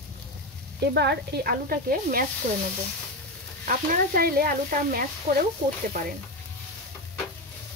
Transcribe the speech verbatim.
এবার এই আলুটাকে ম্যাশ করে নেব। আপনারা চাইলে আলুটা ম্যাশ করেও করতে পারেন।